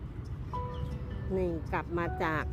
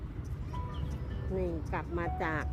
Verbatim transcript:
นี่กลับมาจาก